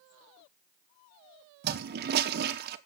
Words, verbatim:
(no speech)